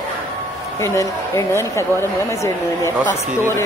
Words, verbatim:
Hernani, Hernani, que agora não é mais Hernani, é Nossa, Pastor querida.